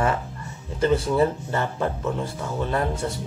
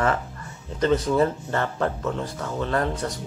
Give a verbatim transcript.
Nah, itu biasanya dapat bonus tahunan sesuai